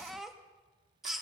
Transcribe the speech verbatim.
(no speech)